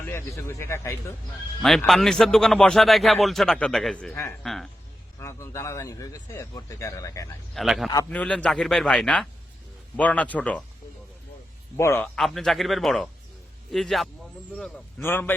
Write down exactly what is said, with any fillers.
মানে পান্নিসের দোকানে বসা রেখে বলছে ডাক্তার দেখাইছে। হ্যাঁ হ্যাঁ জানাজানি হয়ে গেছে, এরপর থেকে আর এলাকায় নাই। এলাকা আপনি হলেন জাকির ভাইয়ের ভাই না? বড় না ছোট? বড়। আপনি জাকির ভাইয়ের বড়। এই যে নুরান ভাই